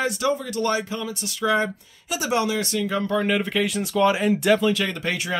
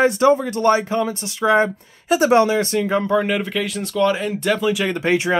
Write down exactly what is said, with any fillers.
Guys, don't forget to like, comment, subscribe, hit the bell on there so you can become part of the notification squad, and definitely check out the Patreon.